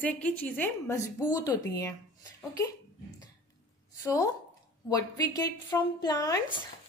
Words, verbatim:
से की चीजें मजबूत होती हैं. Okay, so what we get from plants,